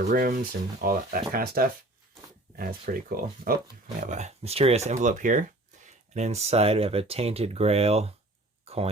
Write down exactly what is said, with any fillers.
rooms and all that, that kind of stuff. And it's pretty cool. Oh, we have a mysterious envelope here. And inside we have a Tainted Grail